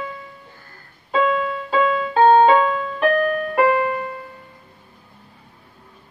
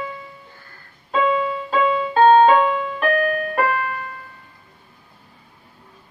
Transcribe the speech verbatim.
(no speech)